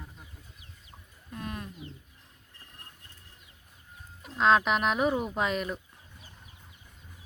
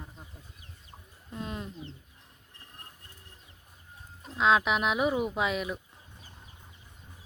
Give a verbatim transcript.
ఆటానాలు రూపాయలు.